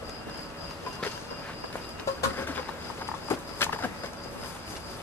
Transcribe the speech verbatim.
(no speech)